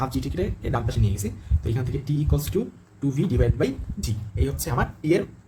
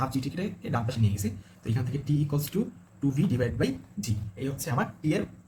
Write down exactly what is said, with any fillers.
Half জি টিকে ডান পাশে নিয়ে গেছি। তো এখান থেকে টি equals to two V divide by জি, এই হচ্ছে আমার টি এর